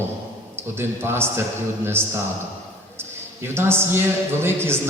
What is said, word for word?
один пастир і одне стадо. І в нас є великі знання.